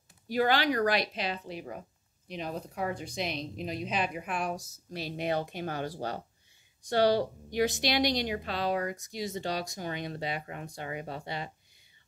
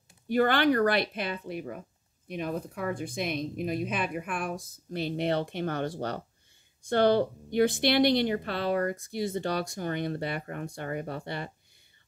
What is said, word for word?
you're on your right path, Libra. You know, what the cards are saying. You know, you have your house, main male came out as well. So, you're standing in your power. Excuse the dog snoring in the background. Sorry about that.